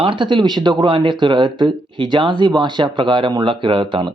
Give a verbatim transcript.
യഥാർത്ഥത്തിൽ വിശുദ്ധ ഖുർആന്റെ ഖിറാഅത്ത് ഹിജാസി ഭാഷ പ്രകാരമുള്ള ഖിറാഅത്താണ്.